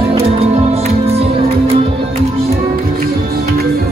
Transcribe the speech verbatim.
(no speech)